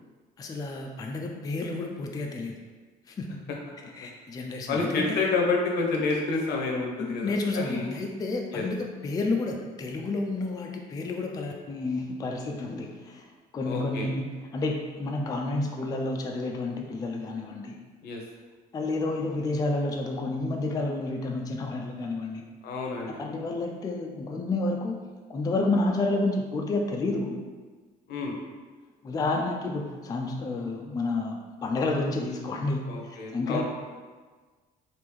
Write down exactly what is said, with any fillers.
అసలా పండగ పేర్లు గూడా పూర్తిగా తెలీదు. ఈ జనరేషన్‌లో. వాళ్ళకి అయితే టెన్తే కాబట్టి కొంచెం నేర్చుకునే సమయం ఉంటుంది గదా! నేర్చుకునే కానీ సమయం ఉంది. అయితే యెస్. పండుగ పేర్లు గూడా తెలుగులో ఉన్న వాటి పేర్లు గూడా పలకని పరిస్థితుంది. కొన్ని ఓకే. కొన్ని అంటే మన కాన్వెంట్ స్కూళ్ళలో చదివేటువంటి పిల్లలు గానివ్వండి, యెస్. ఆళ్ళేదో ఏదో విదేశాలలో చదువుకొని ఈ మధ్య కాలంలో రిటర్న్ వచ్చిన వాళ్ళు గానివ్వండి, అవునండి. అలాంటి వాళ్ళైతే కొన్ని వరకు కొంతవరకు మన ఆచారాల గురించి పూర్తిగా తెలీదు. హ్మ్. ఉదాహరణకి ఇప్పుడు సంస్ ఆహ్, మన పండగల గురించే తీసుకోండి. ఓకే. సంక్రా అవును.